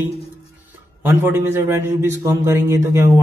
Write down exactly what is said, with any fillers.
one forty में से twenty rupees कम करेंगे तो क्या होगा